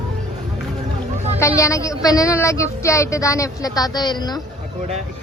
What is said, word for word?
കല്യാണ പെണ്ണിനുള്ള ഗിഫ്റ്റ് ആയിട്ട് ഇതാ നെഫ്ലത്താത്ത വരുന്നു.